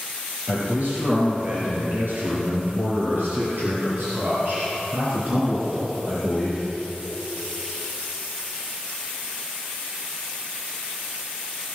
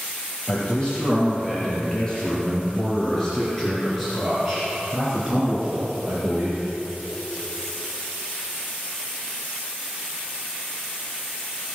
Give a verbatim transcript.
I placed her on the bed in the guest room and poured her a stiff drink of scotch, half a tumblerful, I believe.